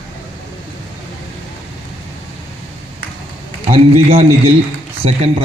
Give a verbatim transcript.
Anvika Nikhil second